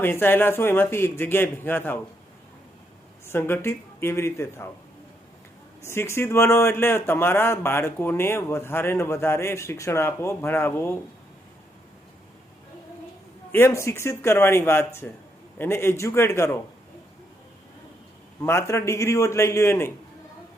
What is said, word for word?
વહેંચાયેલા છો એમાંથી એક જગ્યાએ ભેગા થાવ, સંગઠિત એવી રીતે થાવ. શિક્ષિત બનો એટલે તમારા બાળકોને વધારે ને વધારે શિક્ષણ આપો, ભણાવો, એમ શિક્ષિત કરવાની વાત છે. એને એજ્યુકેટ કરો, માત્ર ડિગ્રીઓ જ લઈ લ્યો એ નહીં.